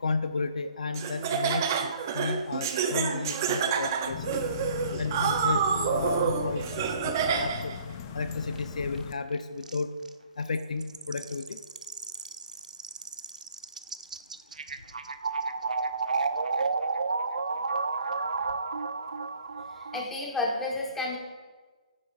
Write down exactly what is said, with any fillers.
accountability, and that makes me are strongly self-regulation. When individuals follow electricity saving habits without affecting productivity. I feel workplaces can